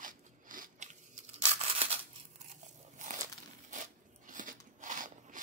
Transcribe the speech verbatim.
(no speech)